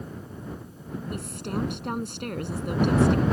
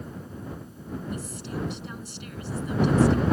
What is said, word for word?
He stamped down the stairs as though dead staring.